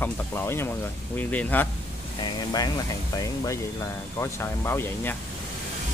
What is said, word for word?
không tật lỗi nha mọi người, nguyên zin hết. Hàng em bán là hàng tiễn, bởi vậy là có sao em báo vậy nha.